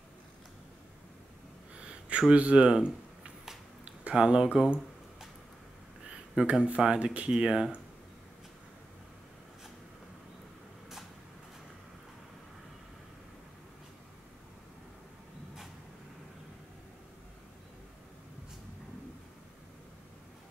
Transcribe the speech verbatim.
Choose the car logo. You can find the Kia.